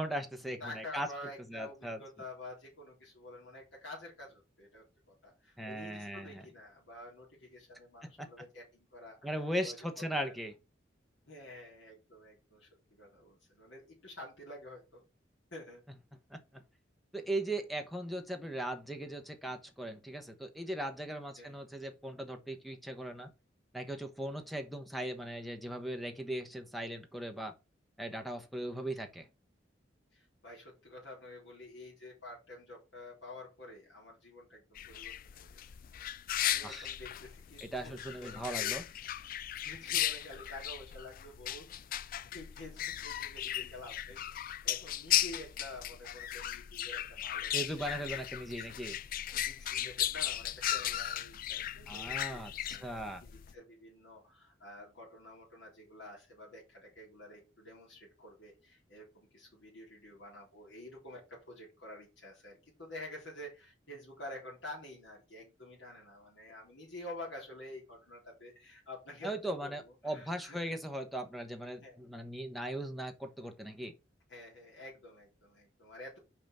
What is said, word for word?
Sound আসতেছে এখানে। টাকা কাজ বা করতেছে। একটা আচ্ছা, আচ্ছা। অভিজ্ঞতা বা যেকোনো কিছু বলেন মানে একটা কাজের কাজ হচ্ছে এটা হচ্ছে কথা। ওই হ্যাঁ, রিলস তো হ্যাঁ, হ্যাঁ। দেখি না বা নোটিফিকেশন এ মানুষের লগে চ্যাটিং করা মানে বা ওয়েস্ট হচ্ছে যখন না আরকি। হ্যাঁ, হ্যাঁ, হ্যাঁ, একদম, একদম সত্যি কথা বলছেন। মানে একটু শান্তি লাগে হয়তো। তো এই যে এখন যে হচ্ছে আপনি রাত জেগে যে হচ্ছে কাজ করেন, ঠিক আছে? তো এই যে রাত জাগার হ্যাঁ, মাঝখানে হচ্ছে যে ফোনটা ধরতে একটু ইচ্ছা করে না? নাকি হচ্ছে ফোন হচ্ছে একদম সাই মানে যে যেভাবে রেখে দিয়ে এসেছেন সাইলেন্ট করে বা এ ডাটা অফ করে ওইভাবেই থাকে? ভাই সত্যি কথা আপনাকে বলি এই যে পার্ট টাইম জবটা পাওয়ার পরে আমার জীবনটা একদম পরিবর্তন হয়ে গেছে। আমি বাহ! এখন দেখতেছি কি এটা আসলে শুনে বেশ জীবনে ভালো লাগলো। জীবনে খালি টাকা পয়সা লাগবে বউ এই ফেসবুক টেসবুকে দেখে লাভ নেই। এখন নিজেই একটা মনে করেন যে নিজের একটা ভালো ফেসবুক বানায় ফেলবেন একটা নিজেই নাকি? রিলস রিলেটেড না, না মানে একটা চ্যানেল বানানোর ইচ্ছা আছে। আ যেখানে আচ্ছা। আ ফিজিক্সের বিভিন্ন আ ঘটনা-মটনা যেগুলা আছে বা ব্যাখ্যা-ট্যাখ্যা এগুলার একটু ডেমনস্ট্রেট করবে। এরকম কিছু ভিডিও-টিডিও বানাবো। এইরকম একটা প্রজেক্ট করার ইচ্ছা আছে আরকি। তো দেখা গেছে যে ফেসবুক আর এখন টানেই না আরকি। একদমই টানে না। মানে আমি নিজেই অবাক আসলে এই ঘটনাটাতে আপনাকে আর ওই তো কি মানে বলবো? অভ্যাস হয়ে গেছে হয়তো আপনার যে মানে হ্যাঁ, মানে নি না ইউজ না করতে, করতে নাকি? হ্যাঁ, হ্যাঁ, একদম, একদম, একদম। আর এত